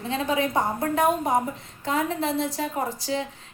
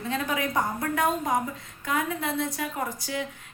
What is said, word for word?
അങ്ങനെ പറയും പാമ്പുണ്ടാവും പാമ്പ്. കാരണം എന്താണെന്ന് വെച്ചാൽ കുറച്ച്